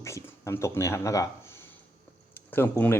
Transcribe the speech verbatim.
ผิดน้ำตกเนื้อครับแล้วก็เครื่องปรุงเลย